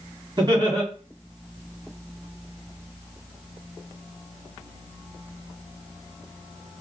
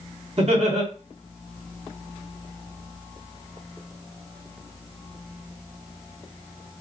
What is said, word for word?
(no speech)